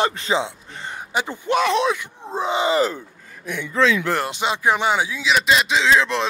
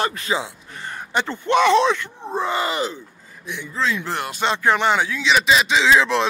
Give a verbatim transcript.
shop at the White Horse Road in Greenville, South Carolina. You can get a tattoo here, boys.